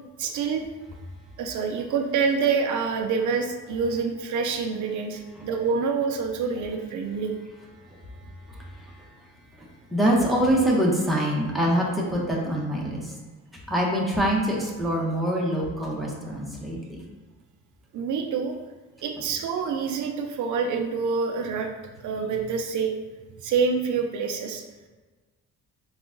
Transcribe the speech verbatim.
Still, uh, sorry, you could tell they uh, they were using fresh ingredients. The owner was also really friendly. That's always a good sign. I'll have to put that on my list. I've been trying to explore more local restaurants lately. Me too. It's so easy to fall into a rut uh, with the same same few places.